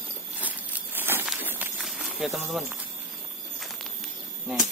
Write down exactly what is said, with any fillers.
Oke teman-teman, nih